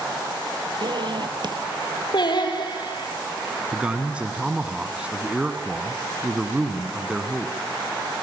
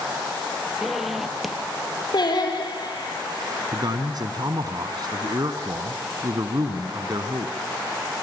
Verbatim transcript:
The guns and tomahawks of the Iroquois were the ruin of their hopes.